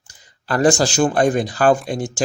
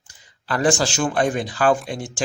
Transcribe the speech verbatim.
and let's assume I even have any text